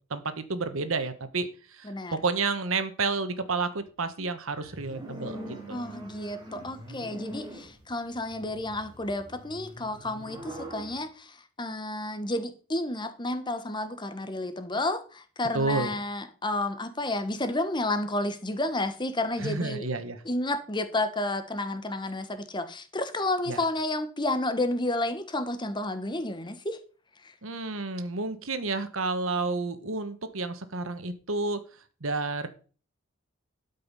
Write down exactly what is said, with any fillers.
tempat itu berbeda ya, tapi Benar. pokoknya yang nempel di kepalaku itu pasti yang harus relatable gitu. Oh gitu, oke. Jadi kalau misalnya dari yang aku dapet nih, kalau kamu itu sukanya, eee, jadi ingat, nempel sama lagu karena relatable, karena, Betul. mmm, apa ya, bisa dibilang melankolis juga nggak sih? Karena jadi Iya iya. inget gitu ke kenangan-kenangan masa kecil. Terus kalau Iya. misalnya yang piano dan biola ini contoh-contoh lagunya gimana sih? Mmm, mungkin ya kalau untuk yang sekarang itu dar